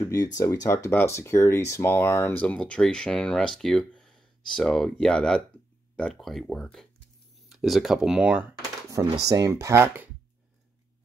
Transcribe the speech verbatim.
attributes that we talked about: security, small arms, infiltration, rescue. So yeah, that that quite work. There's a couple more from the same pack.